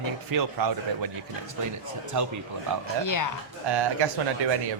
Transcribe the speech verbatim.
You feel proud of it when you can explain it, to tell people about it. Yeah. Uh, I guess when I do any